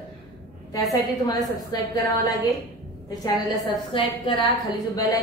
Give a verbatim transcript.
त्यासाठी तुम्हाला सबस्क्राईब करावं लागेल. तर चॅनलला सबस्क्राईब करा, खाली जो बेल